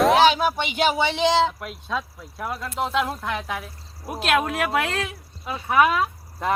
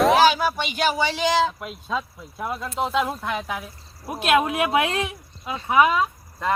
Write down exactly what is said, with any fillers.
એમાં પૈસા હોય લે પૈસા પૈસા વગર તો તાર શું થાય તારે હું કેવું લે ભાઈ ખા